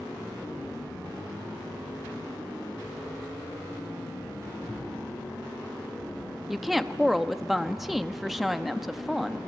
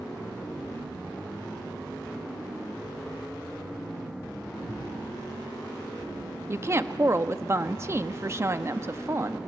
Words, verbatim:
You can't quarrel with Bonteen for showing them to Fawn.